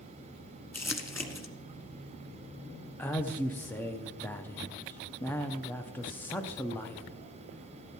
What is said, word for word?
As you say, Daddy, and after such a life,